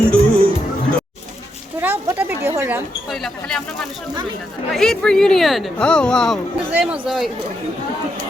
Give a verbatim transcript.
Eat for Union! Oh, wow!